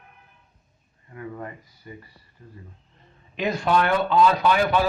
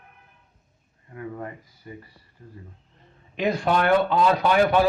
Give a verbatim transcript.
Right, six, two, zero. Is file, R file, follow